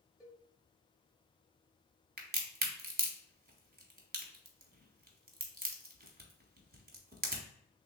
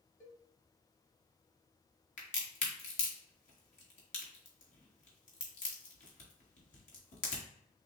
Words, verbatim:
(no speech)